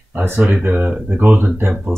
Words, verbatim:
Uh, sorry, the, the Golden Temple.